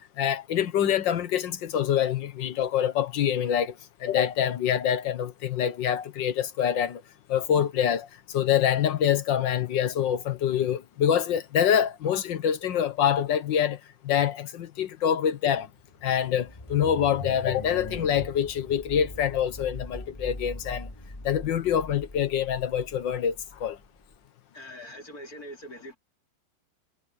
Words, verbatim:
Uh, it improved their communication skills also. When we talk about a PUBG gaming, like at that time we had that kind of thing, like we have to create a squad and uh, four players, so the random players come and we are so often to you because we- that's the most interesting uh, part of that. We had that accessibility to talk with them and uh, to know about them, and that's the thing like which we create friend also in the multiplayer games, and that's the beauty of multiplayer game and the virtual world it's called. Uh, as you mentioned, it's a basic